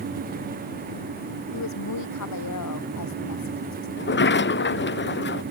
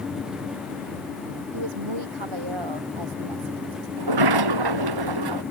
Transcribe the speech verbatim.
He was muy caballero, as the Mexicans used to say.